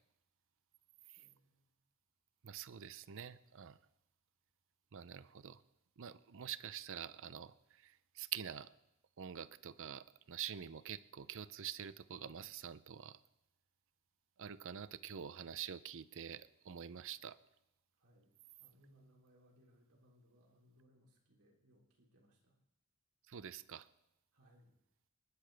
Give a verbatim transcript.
まあそうですね。うん。まあなるほど。まあもしかしたらあの好きな音楽とかの趣味も結構共通してるところがマサさんとはあるかなと今日お話を聞いて思いました。はい、あの今名前を挙げられたバンドはあのどれも好きでよう聴いてました。そうですか。はい。